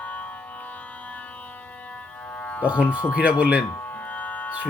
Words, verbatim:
তখন সখীরা বললেন,